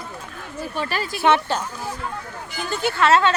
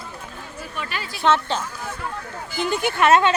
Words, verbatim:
কটা হয়েছে? ষাটটা। কিন্তু কি খারাপ